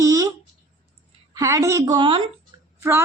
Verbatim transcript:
he had he gone from